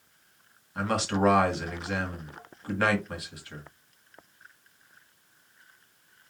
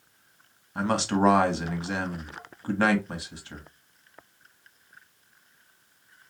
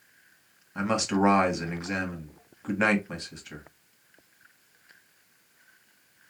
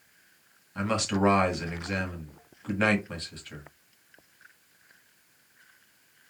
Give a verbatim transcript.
I must arise and examine. Good night, my sister.